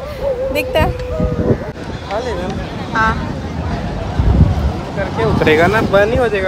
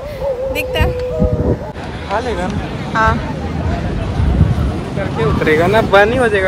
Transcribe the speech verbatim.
दिखता है हाँ करके उतरेगा ना, बंद नहीं हो जाएगा।